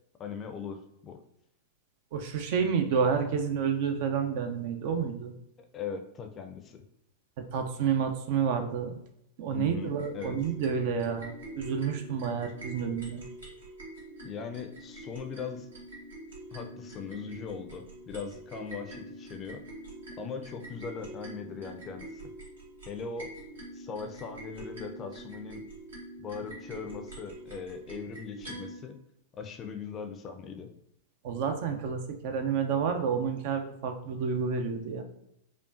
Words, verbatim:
anime olur bu. O şu şey miydi o? Herkesin öldüğü falan bir animeydi. O muydu? Evet, ta kendisi. E, Tatsumi Matsumi vardı. O Hı neydi hı, lan? O evet. neydi öyle ya? Üzülmüştüm bayağı herkesin öldüğüne. Yani sonu biraz haklısın, üzücü oldu. Biraz kan vahşet içeriyor. Ama çok güzel animedir yani kendisi. Hele o savaş sahnelerinde Tatsumi'nin bağırıp çağırması, e, evrim geçirmesi aşırı güzel bir sahneydi. O zaten klasik her animede var da onunki her bir farklı bir duygu veriyordu ya.